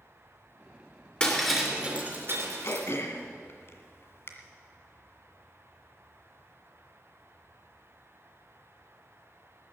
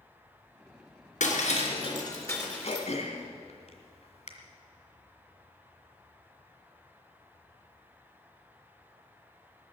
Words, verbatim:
(no speech)